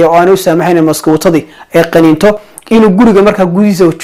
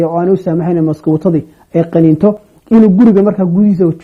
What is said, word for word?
oo aan u saamaxayn maskawtadii ay qaniinto inuu guriga marka gudihiisa